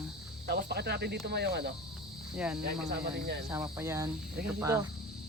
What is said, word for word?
Tapos pakita natin dito mo yung ano. Yan, yan kasama din yan. Kasama pa yan. Ito pa.